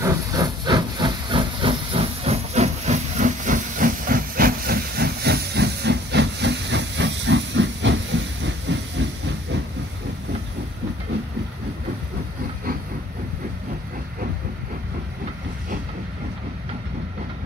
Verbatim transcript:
(no speech)